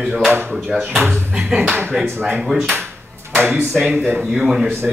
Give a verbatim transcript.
Physiological gestures creates language. Are you saying that you, when you're sitting